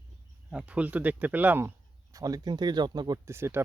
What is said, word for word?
ফুল তো দেখতে পেলাম, অনেকদিন থেকে যত্ন করতেছি, এটা